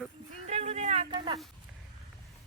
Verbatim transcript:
ಹಾಕಲ್ಲ